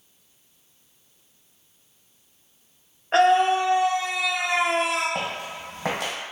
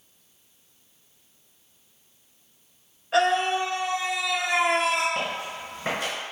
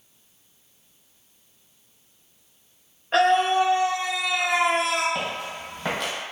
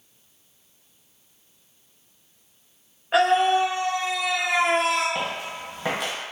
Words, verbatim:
(no speech)